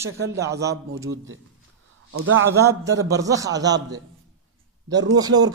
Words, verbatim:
شکل د عذاب موجود دی او دا عذاب در برزخ عذاب دی در روح لور